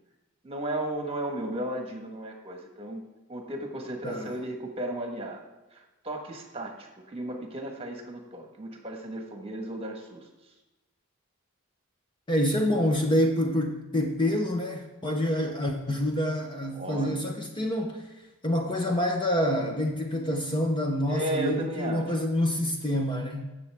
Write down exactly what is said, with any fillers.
Não é o, não é o meu, meu Aladino não é coisa. Então, com o tempo e concentração, ele recupera um aliado. Toque estático, cria uma pequena faísca no toque, útil para acender fogueiras ou dar sustos. É, isso é bom. Isso daí, por, por ter pelo, né? Pode a- ajuda a fazer. Só Ó, que isso tem não, é uma coisa mais da, da interpretação da nossa é, eu ali do também que uma coisa acho. no sistema, né?